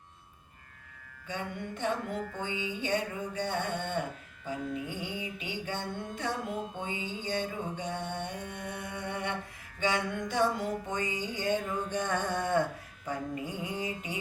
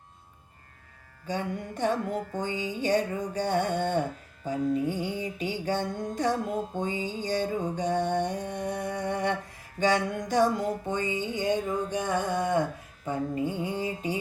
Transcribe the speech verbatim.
గంధము పొయ్యరుగా పన్నీటి గంధము పొయ్యరుగా గంధము పొయ్యరుగా పన్నీటి